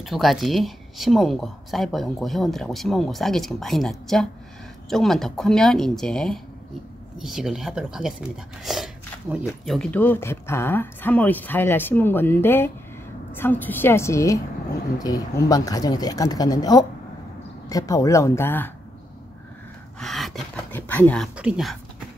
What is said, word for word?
두 가지 심어온 거, 사이버 연구 회원들하고 심어온 거 싹이 지금 많이 났죠? 조금만 더 크면 이제 이식을 하도록 하겠습니다. 어, 여, 여기도 대파 삼월 이십사일 날 심은 건데 상추 씨앗이 이제 운반 과정에서 약간 들어갔는데, 어? 대파 올라온다. 아, 대파, 대파냐, 풀이냐.